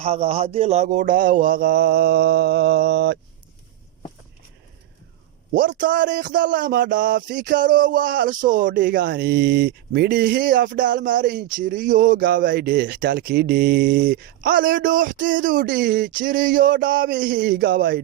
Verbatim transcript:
xaqa haddii lagu dhaawaqay war taariikhda lama dhaafi karo waa hal soo dhigani midhihii afdhaal marin jiriyo gabay dhextalkidhi cali dhuuxtidu dhihi jiriyo dhaabihii gabay